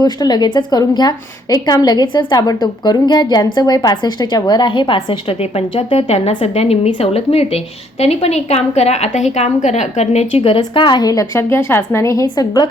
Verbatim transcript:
गोष्ट लगेचच करून घ्या, एक काम लगेचच ताबडतोब करून घ्या. ज्यांचं वय पासष्टच्या वर आहे, पासष्ट ते पंच्याहत्तर, त्यांना सध्या निम्मी सवलत मिळते. त्यांनी पण एक काम करा. आता हे काम करा करण्याची गरज का आहे लक्षात घ्या. शासनाने हे सगळं